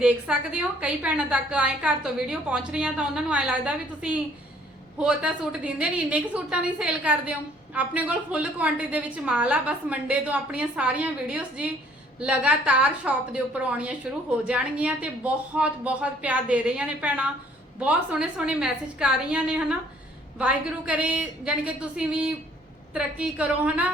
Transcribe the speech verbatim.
ਦੇਖ ਸਕਦੇ ਹੋ ਕਈ ਭੈਣਾਂ ਤੱਕ ਆਏ ਘਰ ਤੋਂ ਵੀਡੀਓ ਪਹੁੰਚ ਰਹੀਆਂ ਤਾਂ ਉਹਨਾਂ ਨੂੰ ਐ ਲੱਗਦਾ ਵੀ ਤੁਸੀਂ ਹੋਰ ਤਾਂ ਸੂਟ ਦਿੰਦੇ ਨਹੀਂ, ਇੰਨੇ ਕੁ ਸੂਟਾਂ ਦੀ ਸੇਲ ਕਰਦੇ ਹੋ। ਆਪਣੇ ਕੋਲ ਫੁੱਲ ਕੁਆਂਟੀਟੀ ਦੇ ਵਿੱਚ ਮਾਲ ਆ। ਬਸ ਮੰਡੇ ਤੋਂ ਆਪਣੀਆਂ ਸਾਰੀਆਂ ਵੀਡੀਓਜ਼ ਜੀ ਲਗਾਤਾਰ ਸ਼ਾਪ ਦੇ ਉੱਪਰ ਆਉਣੀਆਂ ਸ਼ੁਰੂ ਹੋ ਜਾਣਗੀਆਂ ਤੇ ਬਹੁਤ ਬਹੁਤ ਪਿਆਰ ਦੇ ਰਹੀਆਂ ਨੇ ਭੈਣਾਂ, ਬਹੁਤ ਸੋਹਣੇ ਸੋਹਣੇ ਮੈਸੇਜ ਕਰ ਰਹੀਆਂ ਨੇ ਹਨਾ। ਵਾਹਿਗੁਰੂ ਕਰੇ ਜਾਨੀ ਕਿ ਤੁਸੀਂ ਵੀ ਤਰੱਕੀ ਕਰੋ ਹਨਾ।